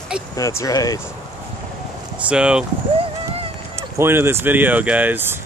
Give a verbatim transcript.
That's right. So, point of this video, guys,